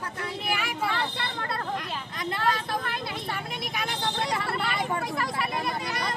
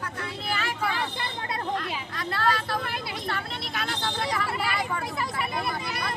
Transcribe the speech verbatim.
न्याय करो, sir murder हो गया, ना तो नहीं सामने निकाला सब पैसा वैसा ले लेते हैं।